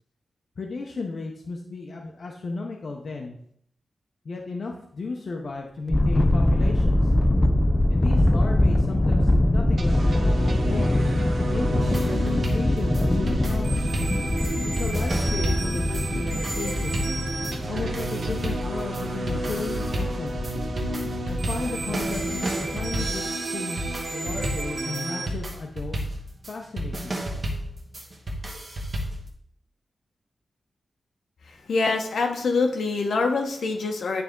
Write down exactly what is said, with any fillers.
Predation rates must be ab- astronomical then, yet enough do survive to maintain populations. And these larvae sometimes look nothing like their natural forms, indicating that mutations are more common. It's a life-saving evolutionary adaptation, almost like a different world with an ancillary function. I find the concept of how tiny distinct larvae and massive adults fascinating. Yes, absolutely. Larval stages are